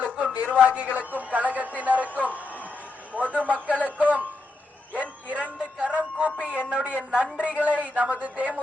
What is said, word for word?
நிர்வாகிகளுக்கும் கழகத்தினருக்கும் பொதுமக்களுக்கும் என் இரண்டு கரம் கூப்பி என்னுடைய நன்றிகளை நமது தேமுதிக